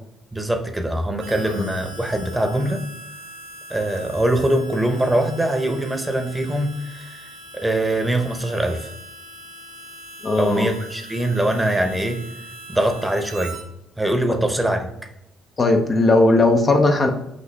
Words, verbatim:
بالظبط كده. اه هم كلم واحد بتاع جملة، آه، اقول له خدهم كلهم مرة واحدة، هيقول لي مثلا فيهم آه، مية وخمستاشر ألف او اه. مية وعشرين لو انا يعني ايه ضغطت عليه شوية، هيقول لي والتوصيل عليك. طيب لو لو فرضا